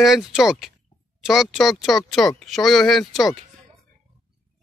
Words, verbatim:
Hands, talk. Talk, talk, talk, talk. Show your hands, talk.